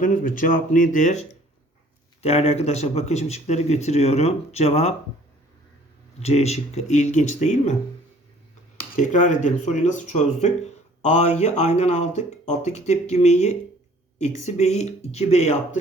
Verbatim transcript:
Gördünüz mü? Cevap nedir? Değerli arkadaşlar bakın şimdi şıkları getiriyorum. Cevap C şıkkı. İlginç değil mi? Tekrar edelim. Soruyu nasıl çözdük? A'yı aynen aldık. Alttaki tepkimeyi eksi B'yi iki B yaptık.